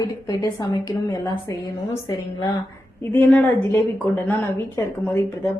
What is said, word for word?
வீட்டுக்கு போயிட்டு சமைக்கணும், எல்லாம் செய்யணும். சரிங்களா? இது என்னடா ஜிலேபி கொண்டனா? நான் வீட்டில் இருக்கும் போது இப்படி தான்